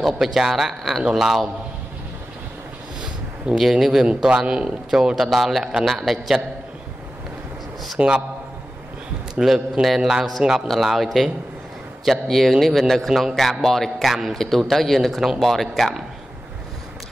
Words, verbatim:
อุปจาระอนุโลมยืนนี่วิมตอนโจตดอนแหละคณะได้จัดสงบเลือกเน้นลางสงบนั่นเราทีจัดยืนนี่เป็นในขนมกาบริกรรมจะตูเต้ายืนในขนมบริกรรม